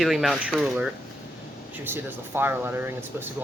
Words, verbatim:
Healing Mount True Alert. As you can see, there's the fire lettering. It's supposed to go